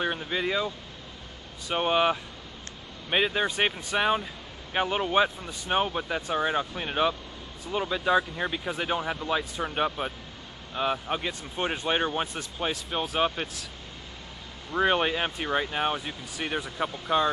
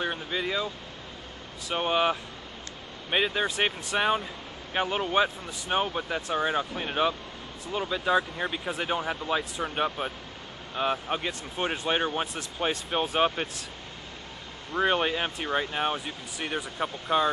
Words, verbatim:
earlier in the video. So uh, made it there safe and sound. Got a little wet from the snow, but that's alright, I'll clean it up. It's a little bit dark in here because I don't have the lights turned up, but uh, I'll get some footage later once this place fills up. It's really empty right now. As you can see, there's a couple cars.